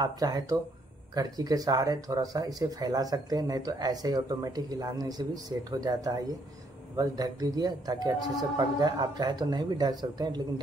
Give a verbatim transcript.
आप चाहे तो करची के सहारे थोड़ा सा इसे फैला सकते हैं, नहीं तो ऐसे ही ऑटोमेटिक हिलाने से भी सेट हो जाता है। ये बस ढक दीजिए ताकि अच्छे से पक जाए। आप चाहे तो नहीं भी ढक सकते हैं, लेकिन